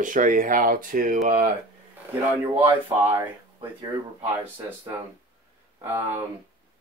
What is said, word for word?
I'll show you how to uh, get on your Wi-Fi with your UberPi system. Um,